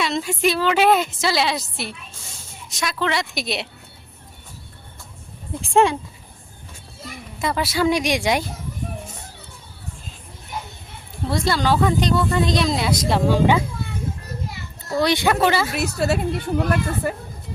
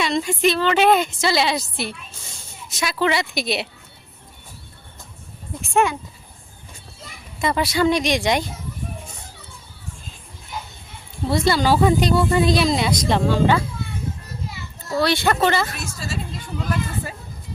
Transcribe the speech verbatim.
Fantasy মোড়ে চলে আসছি সাকুরা থেকে, দেখছেন? তারপর সামনে দিয়ে যাই, বুঝলাম না ওখান থেকে ওখানে কেমনে আসলাম আমরা। ওই সাকুরা ব্রিজটা দেখেন কি সুন্দর লাগতেছে।